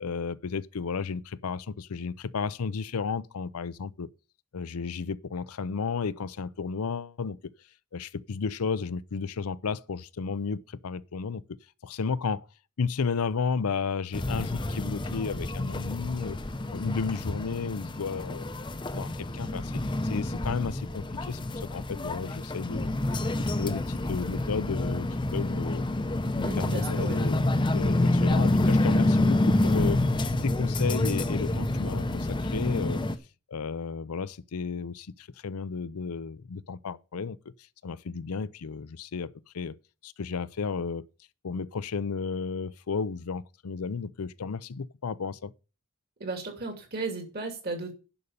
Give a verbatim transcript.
Heu, peut-être que voilà, j'ai une préparation parce que j'ai une préparation différente quand, par exemple, heu, je j'y vais pour l'entraînement et quand c'est un tournoi donc heu, je fais plus de choses, je mets plus de choses en place pour justement mieux préparer le tournoi donc heu, forcément quand une semaine avant, bah, j'ai un jour qui est bloqué avec un ami, heu, une demi-journée où je dois, heu, voir quelqu'un, enfin c'est c'est c'est quand même assez compliqué. C'est pour ça qu'en fait, voilà, j'essaye de de trouver des petites, heu, méthodes, heu, qui peuvent, heu, me permettre d'être, heu, plus serein. En tout cas, je te remercie beaucoup pour, heu, tes conseils et et le temps que tu m'as consacré, heu heu, voilà, c'était aussi très, très bien de de de t'en parler donc heu, ça m'a fait du bien et puis, heu, je sais à peu près, heu, ce que j'ai à faire, heu, pour mes prochaines, heu, fois où je vais rencontrer mes amis donc heu, je te remercie beaucoup par rapport à ça. Et ben, je t'en prie, en tout cas, hésite pas si tu as d'autres